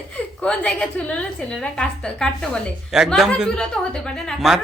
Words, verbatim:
কোন জায়গায় চুল হলে ছেলেরা কাটতে কাটতে বলে, একদম চুল তো হতে পারে না।